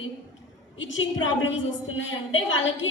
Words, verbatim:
itching problems వస్తున్నాయి అంటే వాళ్ళకి